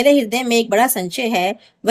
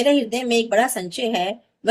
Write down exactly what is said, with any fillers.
मेरे हृदय में एक बड़ा संशय है।